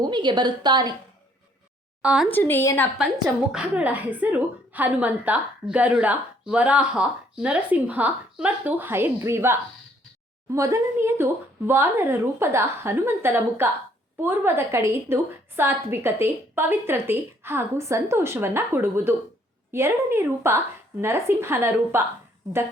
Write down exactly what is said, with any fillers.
ಭೂಮಿಗೆ ಬರುತ್ತಾನೆ. ಆಂಜನೇಯನ ಪಂಚಮುಖಗಳ ಹೆಸರು ಹನುಮಂತ, ಗರುಡ, ವರಾಹ, ನರಸಿಂಹ ಮತ್ತು ಹಯಗ್ರೀವ. ಮೊದಲನೆಯದು ವಾನರ ರೂಪದ ಹನುಮಂತನ ಮುಖ. ಪೂರ್ವದ ಕಡೆ ಇದ್ದು ಸಾತ್ವಿಕತೆ, ಪವಿತ್ರತೆ ಹಾಗೂ ಸಂತೋಷವನ್ನು ಕೊಡುವುದು. ಎರಡನೇ ರೂಪ ನರಸಿಂಹನ ರೂಪ.